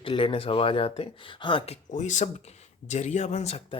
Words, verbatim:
लेने सब आ जाते हैं। हाँ कि कोई सब जरिया बन सकता है